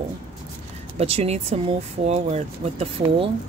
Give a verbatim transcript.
but you need to move forward with the Fool.